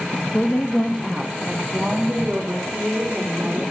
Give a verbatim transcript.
When they went out and found the builder created another